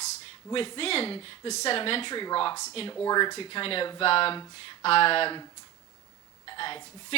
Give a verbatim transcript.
within the sedimentary rocks in order to kind of um, um, uh,